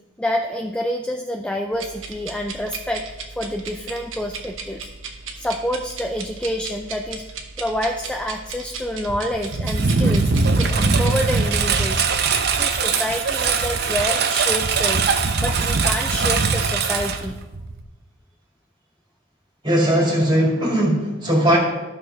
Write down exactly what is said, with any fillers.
that encourages the diversity and respect for the different perspectives, supports the education that is provides the access to knowledge and skills to empower the individuals. See, society is like where it shapes us, but we can't shape the society. Yes, as you said, so fine.